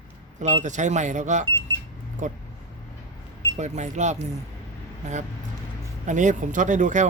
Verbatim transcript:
เราจะใช้ใหม่แล้วก็กดเปิดใหม่อีกรอบหนึ่งนะครับอันนี้ผมช็อตให้ดูแค่